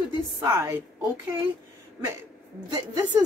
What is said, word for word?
decide, okay? This is